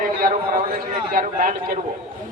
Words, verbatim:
రెడ్డి గారు, ప్రవళేశ్వర రెడ్డి గారు, బ్యాండ్ చెరువు.